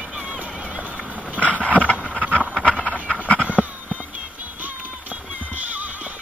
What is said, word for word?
(no speech)